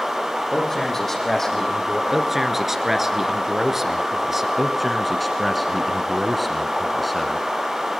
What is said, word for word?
Both terms express the engro- both terms express the engrossment of the both terms express the engrossment of the subject.